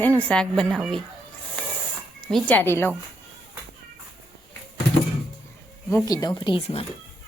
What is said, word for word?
એનું શાક બનાવવી વિચારી લઉં, મૂકી દઉં ફ્રીજમાં.